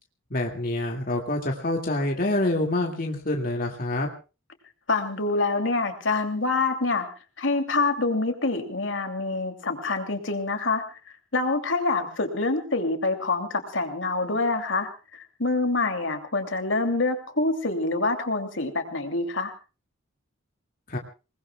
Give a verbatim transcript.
แบบเนี้ยเราก็จะเข้าใจได้เร็วมากยิ่งขึ้นเลยล่ะครับ ฟังดูแล้วเนี่ยการวาดเนี่ยให้ภาพดูมิติเนี่ยมีสำคัญจริงๆนะคะแล้วถ้าอยากฝึกเรื่องสีไปพร้อมกับแสงเงาด้วยนะคะมือใหม่อ่ะควรจะเริ่มเลือกคู่สีหรือว่าโทนสีแบบไหนดีคะครับ